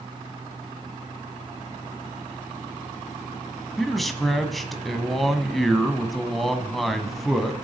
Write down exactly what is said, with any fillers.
Peter scratched a long ear with a long hind foot.